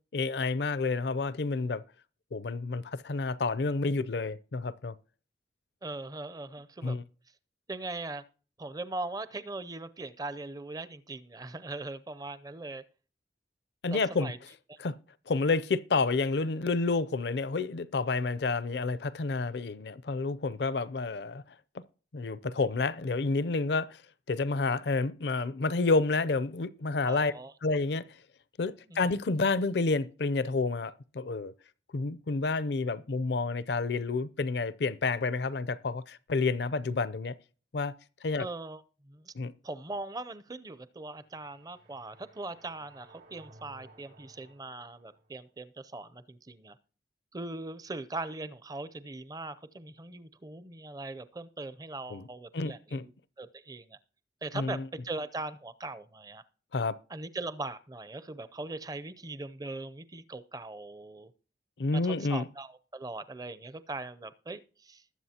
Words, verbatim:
เอไอมากเลยนะครับว่าที่มันแบบโอ้โฮมันมันพัฒนาต่อเนื่องไม่หยุดเลยเนาะครับเนาะอะฮะๆคือแบบอืมยังไงอะผมเลยมองว่าเทคโนโลยีมันเปลี่ยนการเรียนรู้ได้จริงๆอะเออประมาณนั้นเลยอันเนี้ยผมแล้วสมัยนี้ครับผมเลยคิดต่อไปยังรุ่นรุ่นลูกผมเลยเนี่ยเฮ้ยดต่อไปมันจะมีอะไรพัฒนาไปอีกเนี่ยเพราะลูกผมก็แบบเอ่อปอยู่ประถมแล้วเดี๋ยวอีกนิดหนึ่งก็เดี๋ยวจะมหาเอ่อมามัธยมแล้วเดี๋ยวอุ๊ยมหาอ๋อลัยอะไรอย่างเงี้ยแล้วอืการที่คุณบ้านเพิ่งไปเรียนปริญญาโทมาแบบเอ่อคุณคุณบ้านมีแบบมุมมองในการเรียนรู้เป็นยังไงเปลี่ยนแปลงไปไหมครับหลังจากพอไปเรียนณปัจจุบันตรงเนี้ยว่าถ้าอเอยากออืมผมมองว่ามันขึ้นอยู่กับตัวอาจารย์มากกว่าถ้าตัวอาจารย์อะเขาเตรียมไฟล์เตรียมพรีเซนต์มาแบบเตรียมเตรียมจะสอนมาจริงๆอะคือสื่อการเรียนของเขาจะดีมากเขาจะมีทั้งยูทูบมีอะไรแบบเพิ่มเติมให้เราผมแบบอืเป็นแหล่งเรียนมรู้เพิ่มเติมได้เองอะแต่ๆอืถ้าแบบไปเจอมอาจารย์หัวเก่าหน่อยอะครับอันนี้จะลำบากหน่อยก็คือแบบเขาจะใช้วิธีเดิมๆวิธีเก่าอืๆมาทดสอมบเราตลอดอะไรอย่างเงี้ยก็กลายเป็นแบบเฮ้ย